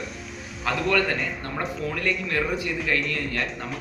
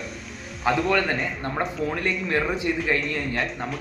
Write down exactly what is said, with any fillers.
അതുപോലെ തന്നെ നമ്മുടെ ഫോണിലേക്ക് മിറർ ചെയ്ത് കഴിഞ്ഞ് കഴിഞ്ഞാൽ നമുക്ക്